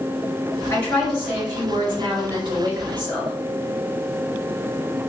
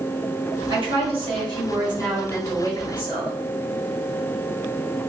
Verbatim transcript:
I tried to say a few words now and then to awaken myself.